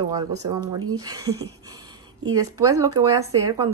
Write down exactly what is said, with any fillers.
o algo se va a morir. Y después lo que voy a hacer cuando